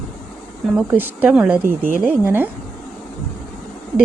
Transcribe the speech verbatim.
നമുക്കിഷ്ടമുള്ള രീതിയിൽ ഇങ്ങനെ